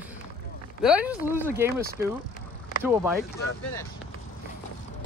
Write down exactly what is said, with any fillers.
Did I just lose a game of Scoot to a bike? It's not finished.